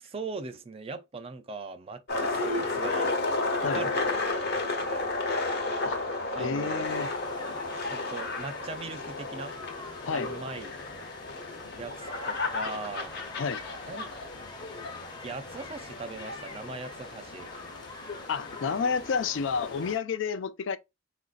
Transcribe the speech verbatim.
そうですね。やっぱなんかマッチスーツがはい。あると思うんですよ。あの、えええっと、抹茶ミルク的なはい。甘いやつとか、はい。なん八つ橋食べました。生八つ橋。あ、生八つ橋はお土産で持って帰っ